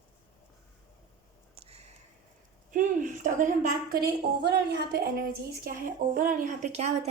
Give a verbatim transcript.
हम्म तो अगर हम बात करें ओवरऑल यहाँ पे एनर्जीज क्या है, ओवरऑल यहाँ पे क्या बताया